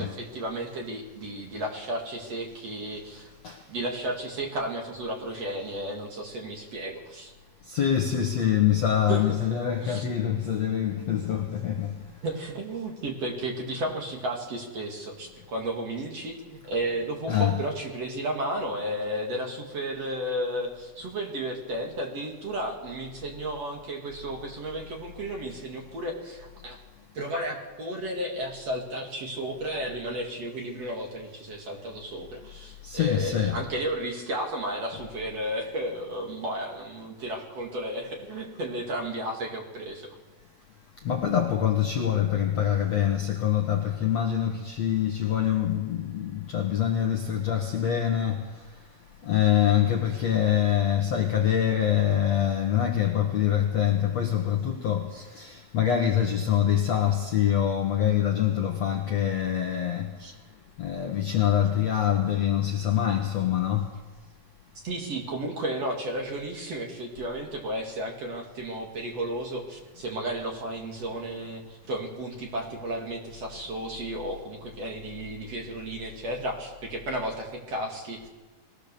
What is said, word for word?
Effettivamente di, di, di lasciarci secchi, di lasciarci secca la mia futura progenie, non so se mi spiego. Sì, sì, sì, mi sa, mi sa di aver capito, mi sa di aver inteso bene. Sì, perché diciamo ci caschi spesso quando cominci e dopo un po' però ci presi la mano ed era super, super divertente, addirittura mi insegnò anche questo, questo mio vecchio coinquilino, mi insegnò pure a provare a correre e a saltarci sopra e a rimanerci in equilibrio una volta che ci sei saltato sopra. Sì, eh, sì. Anche lì ho rischiato, ma era super, eh, boh, non ti racconto le, le trambiate che ho preso. Ma poi dopo quanto ci vuole per imparare bene secondo te? Perché immagino che ci, ci vogliono, cioè bisogna destreggiarsi bene, eh, anche perché sai cadere non è che è proprio divertente, poi soprattutto magari se ci sono dei sassi o magari la gente lo fa anche eh, vicino ad altri alberi, non si sa mai insomma, no? Sì, sì, comunque no, c'è ragionissimo, effettivamente può essere anche un attimo pericoloso se magari lo fai in zone, cioè in punti particolarmente sassosi o comunque pieni di, di pietroline, eccetera, perché poi una volta che caschi